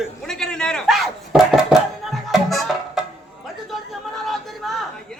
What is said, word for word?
உனக்கு என்ன நேரம்? தெரியுமா